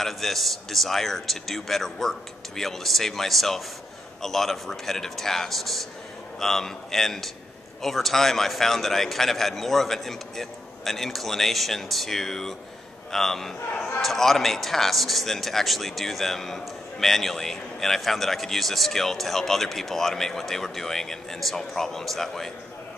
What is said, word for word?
out of this desire to do better work, to be able to save myself a lot of repetitive tasks. Um, and over time I found that I kind of had more of an, imp an inclination to, um, to automate tasks than to actually do them manually. And I found that I could use this skill to help other people automate what they were doing and, and solve problems that way.